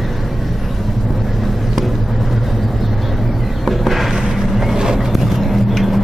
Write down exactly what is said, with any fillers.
(no speech)